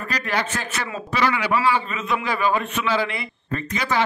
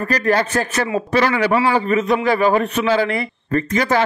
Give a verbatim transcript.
cricket act section ముప్పై రెండు నిబంధనలకు విరుద్ధంగా వ్యవహరిస్తున్నారని వ్యక్తిగత